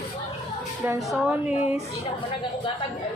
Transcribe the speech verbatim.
Dansones.